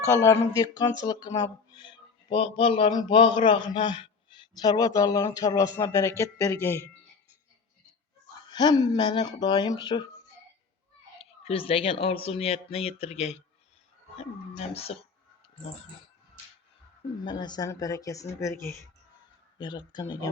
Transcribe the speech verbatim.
Kallarının dekançılıkına, balların bağırağına, çarvadalların çarvasına bereket bergey. Hemmene Kudayım şu gözlegen arzu niyetine yetirgey. Hemmemsi Allah'ım. Hemmene senin bereketini bergey. Yaratkan egen.